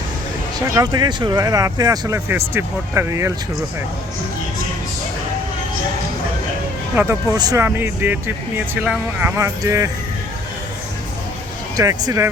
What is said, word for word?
সকাল থেকেই শুরু হয়, রাতে আসলে ফেস্টিভ মোডটা রিয়েল শুরু হয়। গত পরশু আমি ডে ট্রিপ নিয়েছিলাম, আমার যে ট্যাক্সি ড্রাইভার